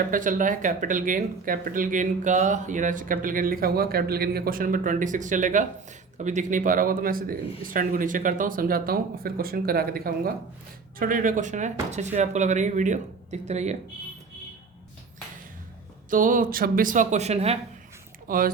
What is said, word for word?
Chapter चल रहा है कैपिटल गेन। कैपिटल गेन का ये रहा कैपिटल गेन लिखा हुआ। कैपिटल गेन का क्वेश्चन नंबर ट्वेंटी सिक्स चलेगा। अभी दिख नहीं पा रहा होगा तो मैं स्टैंड को नीचे करता हूँ, समझाता हूँ और फिर क्वेश्चन करा के दिखाऊंगा। छोटे छोटे क्वेश्चन है, अच्छे अच्छे आपको लग रही है वीडियो, देखते रहिए। तो छब्बीसवां क्वेश्चन है और